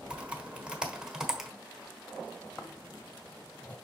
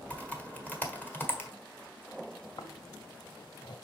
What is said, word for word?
(no speech)